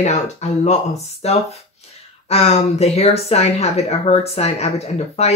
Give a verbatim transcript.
out a lot of stuff. Um, the hair sign have it, a earth sign have it, and the fire